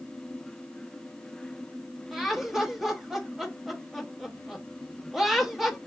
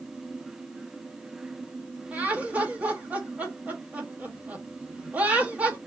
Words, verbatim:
(no speech)